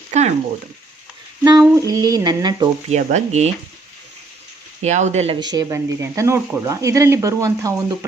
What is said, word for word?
ಕಾಣ್ಬೋದು. ನಾವು ಇಲ್ಲಿ ನನ್ನ ಟೋಪಿಯ ಬಗ್ಗೆ ಯಾವುದೆಲ್ಲ ವಿಷಯ ಬಂದಿದೆ ಅಂತ ನೋಡ್ಕೊಳ್ಳುವ. ಇದರಲ್ಲಿ ಬರುವಂತಹ ಒಂದು